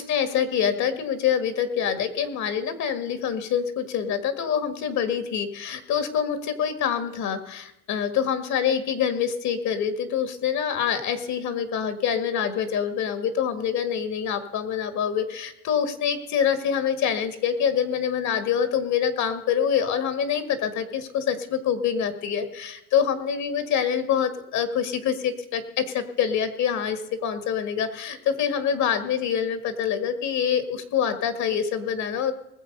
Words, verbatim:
उसने ऐसा किया था कि मुझे अभी तक याद है कि हमारे ना फैमिली फंक्शंस कुछ चल रहा था, तो वो हमसे बड़ी थी, तो उसको मुझसे कोई काम था। अ, तो हम सारे एक ही घर में स्टे कर रहे थे, तो उसने ना आ, ऐसे ही हमें कहा कि आज मैं राजमा चावल बनाऊंगी, तो हमने कहा नहीं नहीं, आप काम बना पाओगे। तो उसने एक तरह से हमें चैलेंज किया कि अगर मैंने बना दिया हो तुम मेरा काम करोगे, और हमें नहीं पता था कि इसको सच में कुकिंग आती है। तो हमने भी वो चैलेंज बहुत अ, खुशी खुशी एक्सपेक्ट एक्सेप्ट कर लिया कि हाँ, इससे कौन सा बनेगा। तो फिर हमें बाद में रियल में पता लगा कि ये उसको आता था ये सब बनाना।